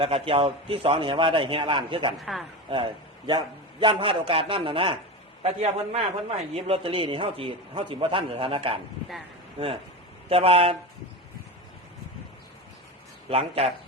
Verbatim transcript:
แต่กระเจียวที่สองเนี่ยว่าได้แห่ล้านคือกันเออย่าย่านพลาดโอกาสนั่นนะนะกระเจียวเพิ่นมาเพิ่นมาหยิบลอตเตอรี่นี่เฮาสิเฮาสิบ่ทันสถานการณ์เออแต่ว่าหลังจาก